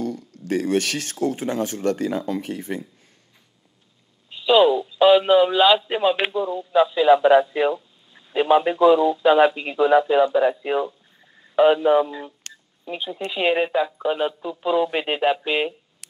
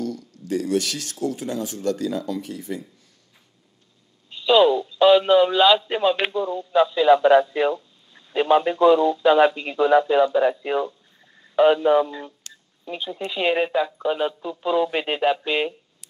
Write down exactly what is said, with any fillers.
de we Cisco toen aan zodat in een omgeving. So, on um, last time I go roep naar Villa Brasil. De man go roep naar Bigigo naar Villa Brasil. En um, ik zie dat ik een two pro bij de dape.